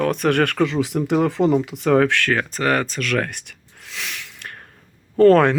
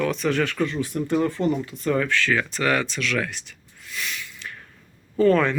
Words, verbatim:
Оце ж я ж кажу, з цим телефоном, то це взагалі, це, це жесть. Ой,